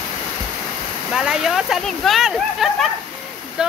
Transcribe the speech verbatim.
Malayo sa lingkod.